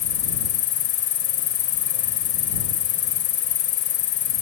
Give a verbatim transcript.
(no speech)